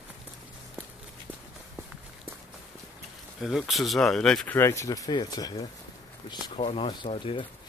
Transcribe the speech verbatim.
It looks as though they've created a theatre here, which is quite a nice idea.